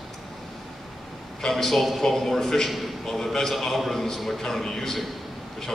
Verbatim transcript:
Can we solve the problem more efficiently? Well, there are better algorithms than we're currently using